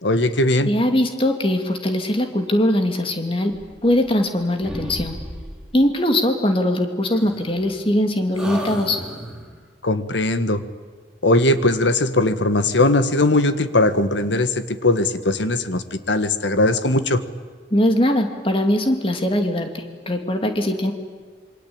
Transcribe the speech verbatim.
Oye, qué Se bien. ha visto que fortalecer la cultura organizacional puede transformar la atención, incluso cuando los recursos materiales siguen siendo limitados. Comprendo. Oye, pues gracias por la información. Ha sido muy útil para comprender este tipo de situaciones en hospitales. Te agradezco mucho. No es nada, para mí es un placer ayudarte. Recuerda que si tienes